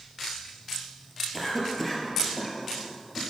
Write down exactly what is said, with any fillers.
(no speech)